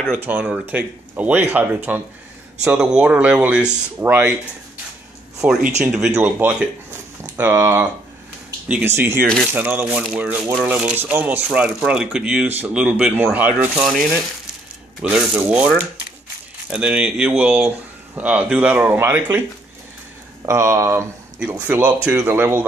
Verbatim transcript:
hydroton or take away hydroton, so the water level is right for each individual bucket. Uh, you can see here, here's another one where the water level is almost right. It probably could use a little bit more hydroton in it. Well, there's the water, and then it, it will uh, do that automatically. Um, it'll fill up to the level that